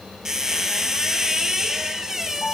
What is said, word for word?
(no speech)